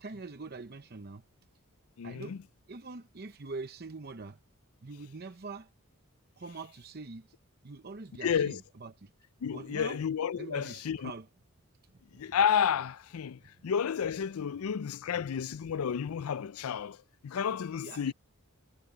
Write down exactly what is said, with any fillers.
ten years ago that you mentioned now, mm-hmm. I don't, even if you were a single mother, you would never come out to say it. You would always be ashamed yes. about it. You, yeah, now, you always ashamed. Ah, you always ashamed to even describe the single mother or even have a child. You cannot even yeah. say